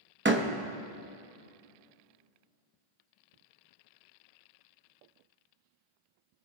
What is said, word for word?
(no speech)